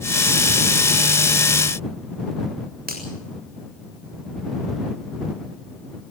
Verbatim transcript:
(no speech)